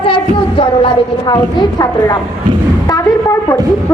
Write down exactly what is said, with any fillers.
জয়নুল আবেদীন হাউসের ছাত্ররা। তাদের পরপরই